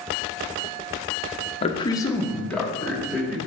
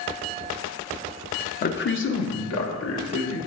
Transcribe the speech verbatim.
I presume, doctor, that you